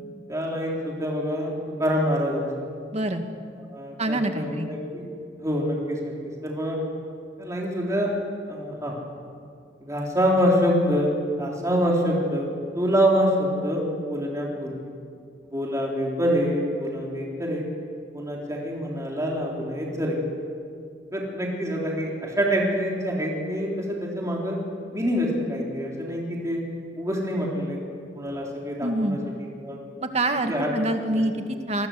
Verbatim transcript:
त्या लाईनसुद्धा बघा तुकाराम महाराजांच्या. बरं. अ, सांगा ना त्यामध्ये काहीतरी? म्हणतात की हो, नक्कीच, नक्कीच. तर बघा त्या लाईनसुद्धा अ, हां. घासावा शब्द, घासावा शब्द, तोलावा शब्द बोलण्यापूर्वी. बोलावे बरे, बोलावे खरे, कोणाच्याही मनाला लागू नये चरे. तर नक्कीच आता हे अशा टाइपचे जे आहेत ते कसं त्याच्यामागे मीनिंग असतं काहीतरी. असं नाही की ते उगाच नाही म्हटलेलं आहे कोणाला असं काही हं, हं. दाखवण्यासाठी किंवा मग काय ते अर्थ सांगाल तुम्ही? किती छान